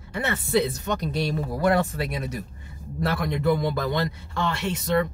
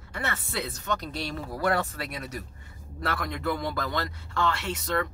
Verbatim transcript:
And that's it. It's fucking game over. What else are they gonna do? Knock on your door one by one. Oh, hey, sir.